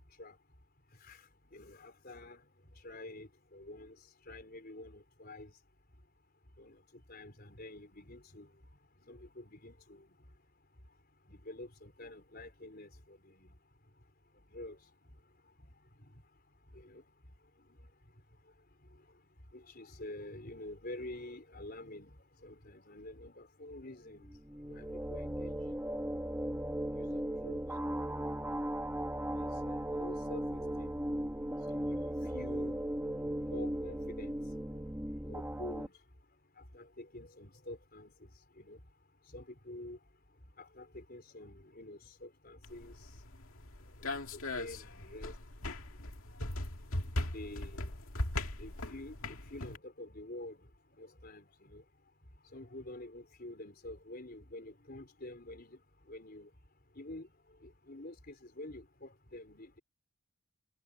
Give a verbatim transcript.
trap. You know, after trying it for once, trying maybe one or twice, one or two times, and then you begin to, some people begin to develop some kind of likiness for the for drugs, you know, which is, uh, you know, very alarming sometimes. And the number four reasons why people engage in use of drugs is uh, low self-esteem. Some people feel more confident or bold after taking some substances, you know. Some people, after taking some, you know, substances, cocaine downstairs. and the rest, they they feel they feel on top of the world most times, you know. Some people don't even feel themselves when you when you punch them, when you when you even in most cases when you cut them, they,